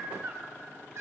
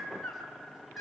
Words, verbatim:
(no speech)